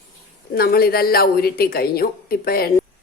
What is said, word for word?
നമ്മളിതെല്ലാം ഉരുട്ടി കഴിഞ്ഞു. ഇപ്പൊ എണ്ണ